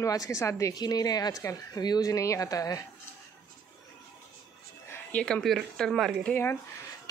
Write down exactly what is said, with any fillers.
आज के साथ देख ही नहीं रहे, आजकल व्यूज नहीं आता है। ये कंप्यूटर मार्केट है यहाँ